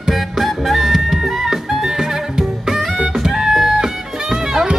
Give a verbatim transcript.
(no speech)